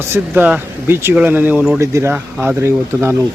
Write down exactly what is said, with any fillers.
ಪ್ರಸಿದ್ಧ ಬೀಚ್ಗಳನ್ನು ನೀವು ನೋಡಿದ್ದೀರಾ, ಆದರೆ ಇವತ್ತು ನಾನು